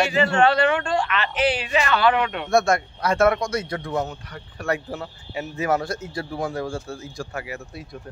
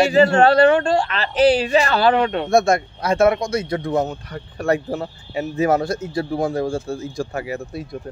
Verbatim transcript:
এই যে রাউদের ফটো আর এই যে আমার ফটো না দেখ আয় তার কত ইজ্জত ডুবামু থাক লাগতো না যে মানুষের ইজ্জত ডুবান দেব যাতে ইজ্জত থাকে এত তো ইজ্জত